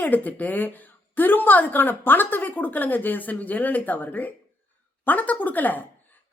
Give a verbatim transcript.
எடுத்துட்டு திரும்ப அதுக்கான பணத்தவே கொடுக்கலங்க ஜெயசெல்வி ஜெயலலிதா அவர்கள். பணத்தை கொடுக்கல.